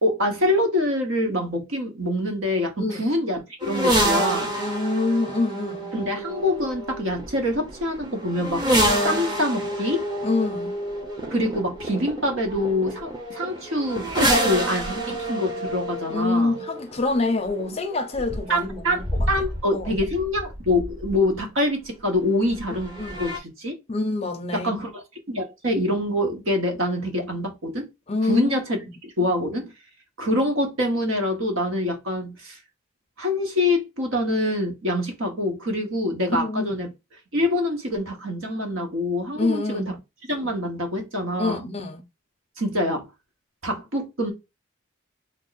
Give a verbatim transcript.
어 아 샐러드를 막 먹긴 먹는데 약간 음. 구운 야채 이런 거 좋아하고 음 음음. 근데 한국은 딱 야채를 섭취하는 거 보면 막 쌈 싸 먹기 음. 그리고 막 비빔밥에도 상 상추 그 안 익힌 거 들어가잖아. 음 하긴 그러네. 어 생야채를 더 많이 쌈 먹는 것 쌈 같아. 쌈 어 어. 되게 생양 뭐 뭐 닭갈비집 가도 오이 자른 거 주지? 음 약간 맞네. 그런 생야채 이런 거에 내 나는 되게 안 받거든? 구운 음. 야채를 되게 좋아하거든? 그런 것 때문에라도 나는 약간 한식보다는 양식파고 그리고 내가 아까 음. 전에 일본 음식은 다 간장 맛 나고 한국 음식은 다 음음. 고추장 맛 난다고 했잖아. 음음. 진짜야. 닭볶음